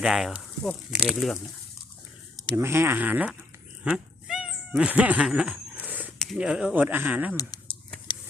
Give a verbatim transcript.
ได้เหรอโอ้เรื่องเรื่องนะเดี๋ยวไม่ให้อาหารละฮะไม่ให้อาหารละเดี๋ยวอดอาหารแล้ว